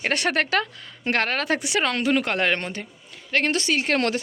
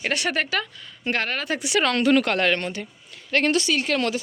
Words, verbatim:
এটার সাথে একটা গারারা থাকতেছে রংধনু কালারের মধ্যে, এটা কিন্তু সিল্কের মধ্যে।